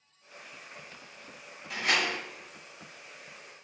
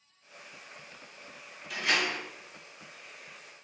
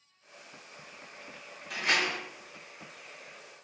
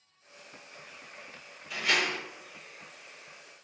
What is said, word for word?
(no speech)